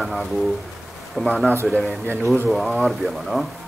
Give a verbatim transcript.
ငါကိုပမာဏဆိုတယ်မြန်နိုးဆိုတာတပြည့်မှာနော်